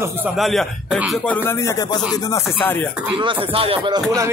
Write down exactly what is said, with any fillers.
Sus sandalias, eh, cuando una niña que pasa tiene una cesárea. Tiene una cesárea, pero es una niña.